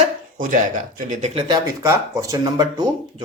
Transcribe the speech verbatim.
हो जाएगा। चलिए देख लेते हैं आप इसका क्वेश्चन नंबर टू।